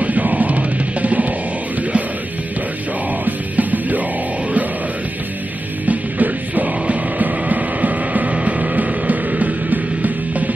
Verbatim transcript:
(no speech)